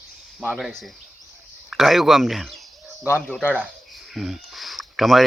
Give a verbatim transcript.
માગણી છે. કયું ગામ છે? ગામ જોટાડા. તમારે